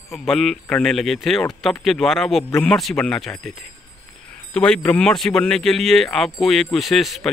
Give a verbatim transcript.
बल करने लगे थे और तप के द्वारा वो ब्रह्मर्षि बनना चाहते थे। तो भाई ब्रह्मर्षि बनने के लिए आपको एक विशेष